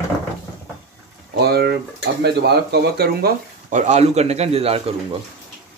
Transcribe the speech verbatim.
और अब मैं दोबारा कवर करूँगा और आलू करने का इंतज़ार करूँगा।